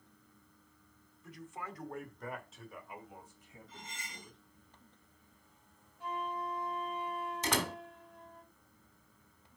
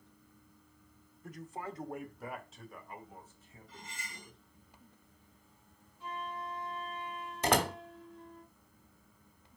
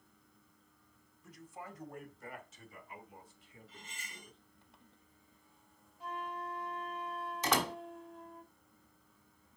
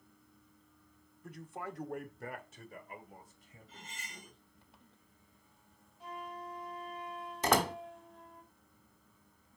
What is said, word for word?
But you find your way back to the outlaws' camp and destroy it.